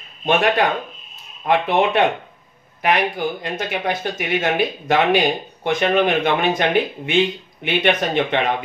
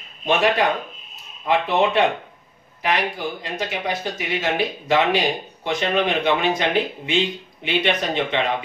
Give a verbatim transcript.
మొదట ఆ total tank ఎంత కెపాసిటీ తెలియదండి, దాన్ని క్వశ్చన్లో మీరు గమనించండి. వి లీటర్స్ అని చెప్పాడు.